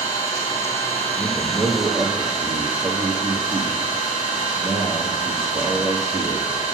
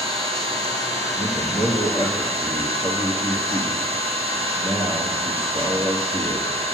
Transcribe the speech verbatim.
With a noble effort to recover your feet, now inspire us here.